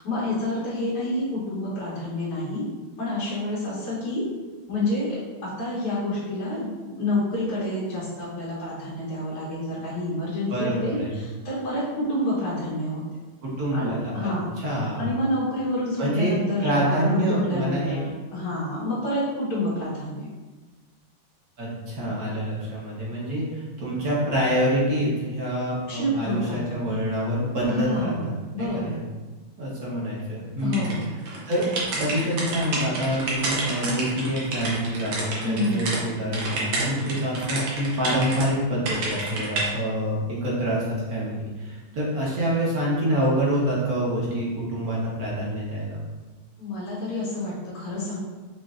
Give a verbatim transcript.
मग याचा अर्थ हे नाही की कुटुंब प्राधान्य नाही. पण अशा वेळेस असं की म्हणजे आता ह्या गोष्टीला नोकरीकडे जास्त आपल्याला प्राधान्य द्यावं लागेल. जर काही इमर्जन्सी असेल, बरोबर आहे. तर परत कुटुंब प्राधान्य होते. कुटुंब आणि आता. हां. अच्छा. आणि मग नोकरीवरून म्हणजे सुटल्यानंतर, घरावरून प्राधान्य मला एक सुटल्यानंतर हां, मग परत कुटुंब प्राधान्य. अच्छा, आलं लक्षामध्ये. म्हणजे तुमच्या प्रायोरिटीज ह्या अ, शिफ्ट होऊन आयुष्याच्या जातात. वळणावर बदलत हां, राहतात, आहे का नाही? बरोबर. असं म्हणायचं आहे. हं, हो. तर कधी-कधी काय होतं आता तुम्ही अ, न्यूक्लिअर फॅमिली झालं हं, हं. त्यांचं एक उदाहरण दिलं आणि एक असतं ना, की पारंपरिक पद्धती असते बघा अ, एकत्र असतात फॅमिली. तर अशा वेळेस आणखीन अवघड होतात का हो गोष्टी कुटुंबांना प्राधान्य द्यायला? मला तरी असं वाटतं खरं सांगू